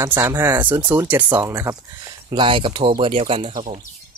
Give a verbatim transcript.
าม สาม ห้า ศูนย์ ศูนย์ เจ็ด สองนะครับไลน์กับโทรเบอร์เดียวกันนะครับผม